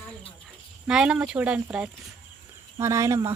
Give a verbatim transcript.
నాయనమ్మ చూడండి ఫ్రెండ్స్, మా నాయనమ్మ